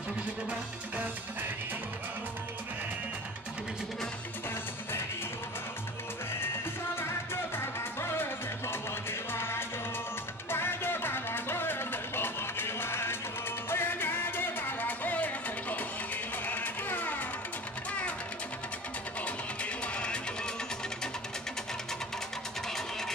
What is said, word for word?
(no speech)